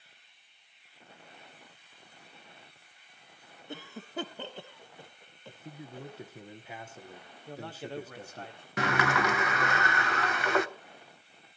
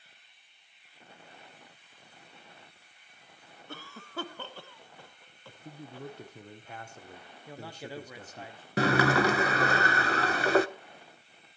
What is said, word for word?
He looked at him impassively. He'll not get over it, Stige.